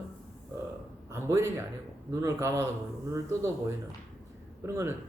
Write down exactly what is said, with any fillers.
어, 안 보이는 게 아니고 눈을 감아도 보이고 눈을 떠도 보이는 그런 거는